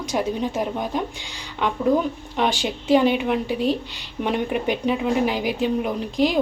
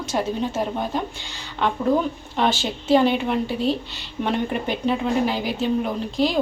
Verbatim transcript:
చదివిన తర్వాత అప్పుడు ఆ శక్తి అనేటువంటిది మనం ఇక్కడ పెట్టినటువంటి నైవేద్యంలోనికి